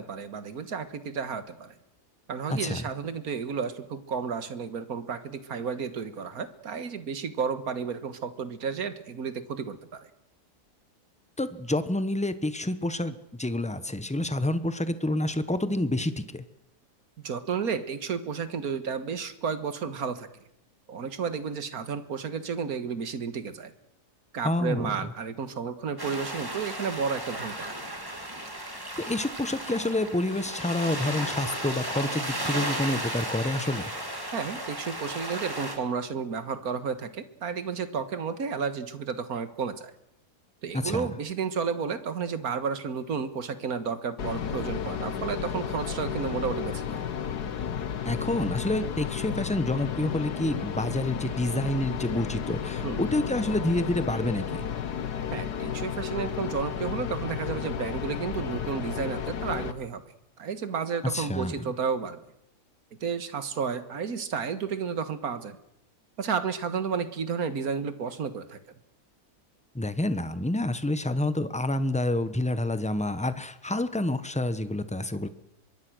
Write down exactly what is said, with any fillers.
পারে বা দেখবেন যে আকৃতিটা হারাতে পারে। কারণ হয় কি যে আচ্ছা। সাধারণত কিন্তু এগুলো আসলে খুব কম রাসায়নিক বা এরকম প্রাকৃতিক ফাইবার দিয়ে তৈরি করা হয়। তাই এই যে বেশি গরম পানি বা এরকম শক্ত ডিটারজেন্ট এগুলিতে ক্ষতি করতে পারে। তো যত্ন নিলে টেকসই পোশাক যেগুলো আছে, সেগুলো সাধারণ পোশাকের তুলনায় আসলে কতদিন বেশি টিকে? যত্ন নিলে টেকসই পোশাক কিন্তু এটা বেশ কয়েক বছর ভালো থাকে। অনেক সময় দেখবেন যে সাধারণ পোশাকের চেয়েও কিন্তু এগুলি বেশি দিন টিকে যায়। কাপড়ের মান ও! আর এরকম সংরক্ষণের পরিবেশও কিন্তু এখানে বড় একটা ভূমিকা রাখে। তো এসব পোশাক কি আসলে পরিবেশ ছাড়াও ধরেন স্বাস্থ্য বা খরচের দিক থেকেও কি কোনো উপকার করে আসলে? হ্যাঁ, টেকসই পোশাক কিন্তু এরকম কম রাসায়নিক ব্যবহার করা হয়ে থাকে। তাই দেখবেন যে ত্বকের মধ্যে অ্যালার্জির ঝুঁকিটা তখন অনেক কমে যায়। তো এগুলো আচ্ছা। বেশি দিন চলে বলে তখন এই যে বারবার আসলে নতুন পোশাক কেনার দরকার পড় প্রয়োজন পড়ে না। ফলে তখন খরচটাও কিন্তু মোটামুটি বেঁচে যায়। এখন আসলে টেকসই ফ্যাশন জনপ্রিয় হলে কি বাজারের যে ডিজাইনের যে বৈচিত্র্য, হুম। ওটাও কি আসলে ধীরে, ধীরে বাড়বে নাকি? হ্যাঁ, টেকসই ফ্যাশন এরকম জনপ্রিয় হলে তখন দেখা যাবে যে ব্র্যান্ডগুলো কিন্তু নতুন ডিজাইন আনতে তারা আগ্রহী হবে। তাই যে বাজারে তখন আচ্ছা। বৈচিত্র্যতাও বাড়বে। এতে সাশ্রয় আর এই যে স্টাইল দুটো কিন্তু তখন পাওয়া যায়। আচ্ছা, আপনি সাধারণত মানে কি ধরনের ডিজাইনগুলো পছন্দ করে থাকেন? দেখেন, আমি না আসলে সাধারণত আরামদায়ক ঢিলাঢালা জামা আর হালকা নকশা যেগুলোতে আছে ওগুলো